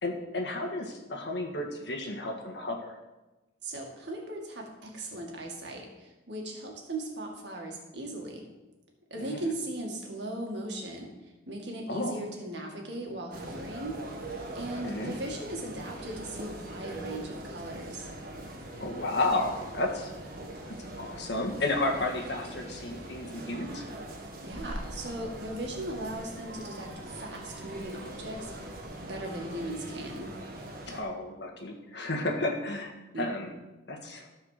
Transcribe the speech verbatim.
And and how does a hummingbird's vision help them hover? So, hummingbirds have excellent eyesight, which helps them spot flowers easily. They can Mm. see in slow motion, making it easier Oh. to navigate while hovering, and their hmm vision is adapted to see a wide range of colors. Oh, wow. That's that's awesome. And are are they faster at seeing things than humans? Yeah, so their vision allows them to detect fast moving objects better than humans can. Oh, lucky. Um, that's